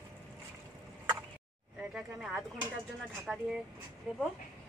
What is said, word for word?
এটাকে আমি আধ ঘন্টার জন্য ঢাকা দিয়ে দেবো।